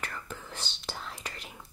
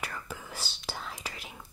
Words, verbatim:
Hydro Boost Hydrating